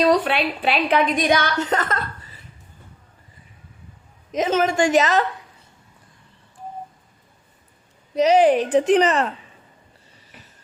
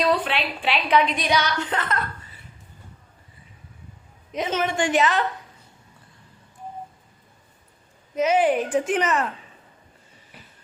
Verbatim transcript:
ನೀವು frank frank ಆಗಿದ್ದೀರಾ? ಏನ್ ಮಾಡ್ತಾ ಇದ್ಯಾ? ಏ ಜತಿನಾ